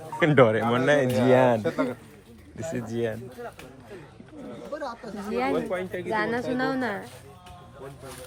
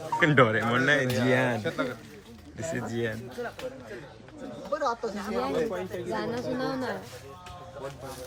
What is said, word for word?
Doraemon नाही जियान. दिस is जियान. जियान गाणं सुनाव ना.